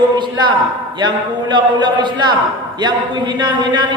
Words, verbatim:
Islam, yang pula-pula Islam, yang penghina-hina